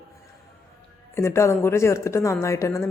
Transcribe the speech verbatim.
എന്നിട്ട് അതും കൂടെ ചേർത്തിട്ട് നന്നായിട്ട് തന്നെ